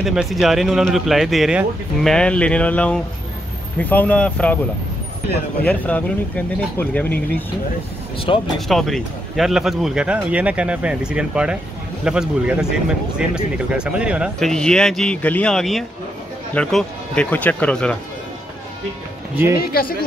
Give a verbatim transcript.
ਦੇ ਮੈਸੇਜ ਆ ਰਹੇ ਨੇ, ਉਹਨਾਂ ਨੂੰ ਰਿਪਲਾਈ ਦੇ ਰਿਹਾ। ਮੈਂ ਲੈਣੇ ਵਾਲਾ ਹੂੰ ਮਿਫਾਉਨਾ ਫਰਾਗੋਲਾ यार फ्रागोला नहीं कहते ने, भूल गया भी इंग्लिश स्ट्रॉबेरी स्ट्रॉबेरी यार लफ्ज़ भूल गया था, ये ना कहना भैन दी सीरियन पढ़ है, लफ्ज़ भूल गया था, जेन में जेन में से निकल गया, समझ रहे हो ना। तो ये हैं जी गलियाँ आ गई हैं लड़कों, देखो चेक करो ज़रा ये